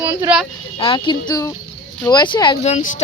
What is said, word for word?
বন্ধুরা কিন্তু রয়েছে একজন